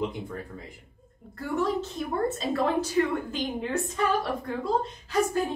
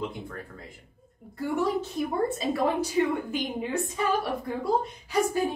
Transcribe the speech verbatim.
looking for information. Googling keywords and going to the news tab of Google has been